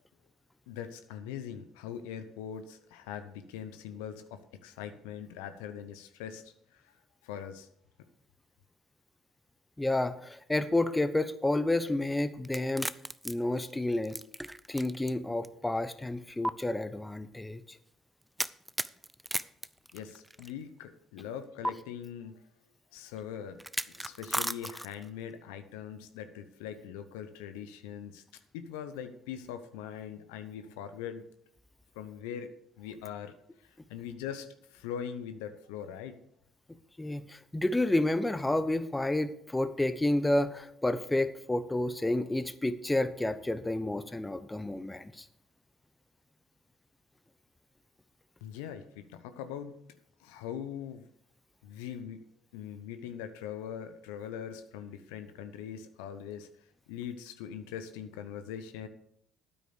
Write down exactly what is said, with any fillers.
That's amazing how airports have become symbols of excitement rather than a stress for us. Yeah, airport cafes always make them nostalgic, thinking of past and future advantage. Yes, we c- love collecting so, especially handmade items that reflect local traditions. It was like peace of mind, and we forget from where we are, and we just flowing with that flow, right? Okay. Did you remember how we fight for taking the perfect photo, saying each picture captured the emotion of the moments? Yeah, if we talk about how we me- meeting the travel travelers from different countries always leads to interesting conversation.